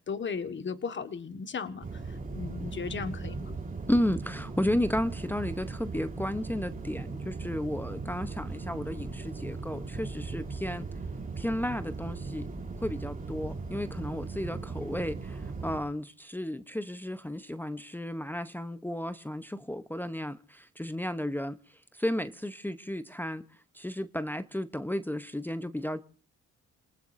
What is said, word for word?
都会有一个不好的影响嘛。嗯，你觉得这样可以吗？嗯，我觉得你刚刚提到了一个特别关键的点，就是我刚刚想了一下，我的饮食结构确实是偏偏辣的东西会比较多，因为可能我自己的口味，嗯、是确实是很喜欢吃麻辣香锅，喜欢吃火锅的那样，就是那样的人，所以每次去聚餐，其实本来就等位子的时间就比较